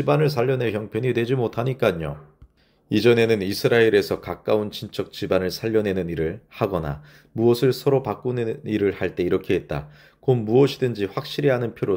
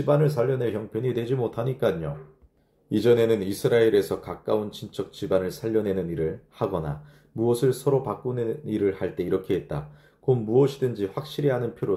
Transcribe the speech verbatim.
집안을 살려내 형편이 되지 못하니까요. 이전에는 이스라엘에서 가까운 친척 집안을 살려내는 일을 하거나 무엇을 서로 바꾸는 일을 할 때 이렇게 했다. 곧 무엇이든지 확실히 아는 표로